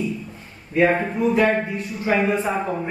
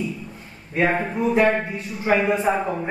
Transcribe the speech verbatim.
We have to prove that these two triangles are congruent.